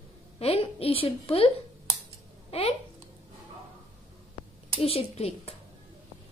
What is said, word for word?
and you should pull and you should click.